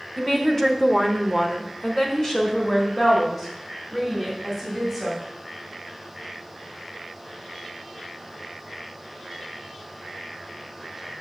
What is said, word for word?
He made her drink the wine and water, and then he showed her where the bell was, ringing it as he did so.